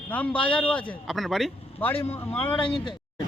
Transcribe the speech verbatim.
নাম বাজারও আছে। আপনার বাড়ি? বাড়ি মারওয়াডাঙ্গিতে।